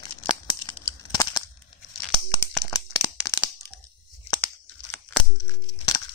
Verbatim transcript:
(no speech)